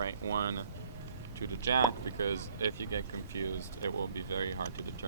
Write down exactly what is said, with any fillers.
right one to the jack, because if you get confused, it will be very hard to determine